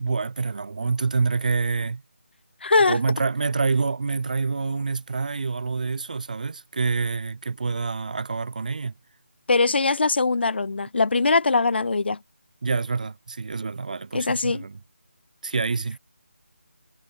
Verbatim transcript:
Buah, pero en algún momento tendré que... O me, tra- me traigo, me traigo un spray o algo de eso, ¿sabes? Que, que pueda acabar con ella. Pero eso ya es la segunda ronda. La primera te la ha ganado ella. Ya, es verdad, sí, es verdad, vale, pues Es sí, es así. verdad. Sí, ahí sí.